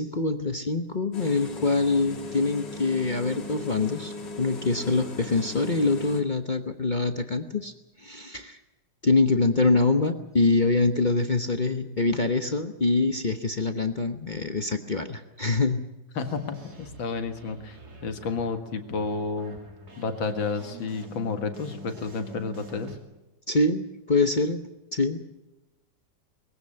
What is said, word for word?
cinco contra cinco, en el cual tienen que haber dos bandos, uno que son los defensores y el otro el atac- los atacantes. Tienen que plantar una bomba y obviamente los defensores evitar eso y si es que se la plantan, eh, desactivarla. Está buenísimo. Es como tipo batallas y como retos, retos dentro de las batallas. Sí, puede ser, sí.